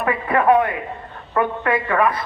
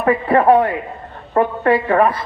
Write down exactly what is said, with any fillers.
অপেক্ষা হয় প্রত্যেক রাষ্ট্র